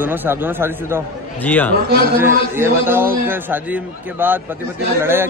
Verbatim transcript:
दोनों से आप दोनों शादीशुदा हो? जी हाँ। मुझे ये बताओ कि शादी के बाद पति पत्नी में लड़ाई